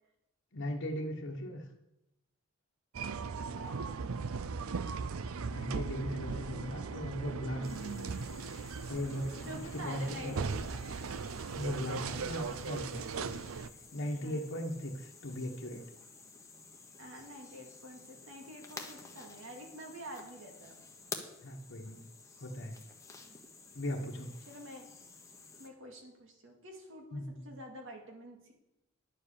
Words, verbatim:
ninety degrees Celsius. ninety-eight point six to be accurate. हाँ ninety-eight point six ninety-eight point six था यार, इतना भी याद नहीं रहता। हाँ कोई नहीं, होता है। भी आप पूछो। चलो मैं मैं क्वेश्चन पूछती हूँ, किस फ्रूट में सबसे ज़्यादा विटामिन सी